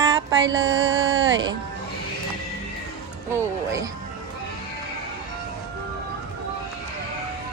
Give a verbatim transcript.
ไปเลยโอ้ย